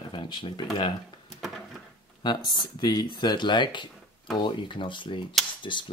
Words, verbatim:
eventually. But yeah, that's the third leg, or you can obviously just display